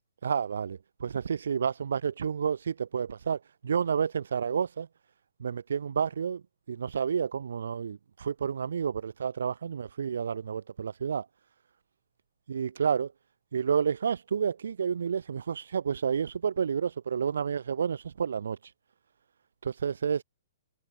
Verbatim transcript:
Ah, vale. Pues así, si vas a un barrio chungo, sí te puede pasar. Yo una vez en Zaragoza me metí en un barrio y no sabía cómo, no, y fui por un amigo, pero él estaba trabajando y me fui a dar una vuelta por la ciudad. Y claro, y luego le dije, ah, estuve aquí, que hay una iglesia. Me dijo, hostia, pues ahí es súper peligroso. Pero luego una amiga dice, bueno, eso es por la noche. Entonces es,